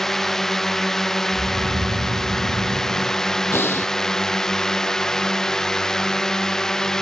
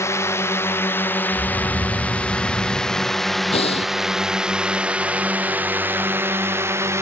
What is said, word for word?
(no speech)